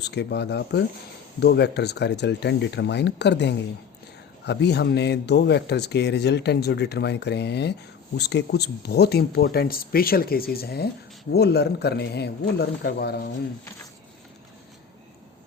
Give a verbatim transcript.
उसके बाद आप दो वेक्टर्स का रिजल्टेंट डिटरमाइन कर देंगे। अभी हमने दो वेक्टर्स के रिजल्टेंट जो डिटरमाइन करे हैं उसके कुछ बहुत इंपॉर्टेंट स्पेशल केसेस हैं, वो लर्न करने हैं, वो लर्न करवा रहा हूँ।